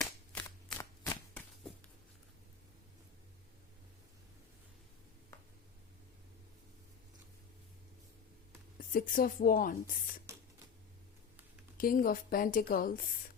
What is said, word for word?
Six of Wands, King of Pentacles,